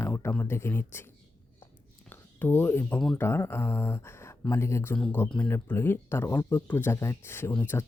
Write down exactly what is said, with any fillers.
ওটা আমরা দেখে নিচ্ছি। তো এই ভবনটার মালিক একজন গভর্নমেন্ট এমপ্লয়ি, তার অল্প একটু জায়গায় উনি চাচ্ছেন